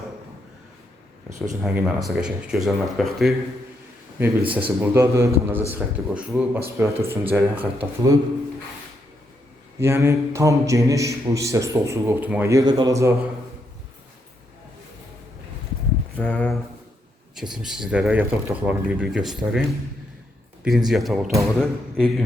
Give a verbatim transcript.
Sözün həqiqi mənasında qəşəng, gözəl mətbəxdir. Mebel hissəsi buradadır, kanalizasiya xətti qoşulub, aspirator üçün cəryan xətt atılıb. Yəni, tam geniş bu hissə stolsuzluq oturmağa yerdə qalacaq. Və keçim sizlərə yataq otaqlarını bir-bir göstərim. Birinci yataq otağıdır. Ev